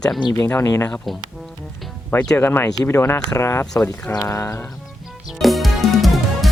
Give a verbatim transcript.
จะมีเพียงเท่านี้นะครับผมไว้เจอกันใหม่คลิปวิดีโอหน้าครับสวัสดีครับ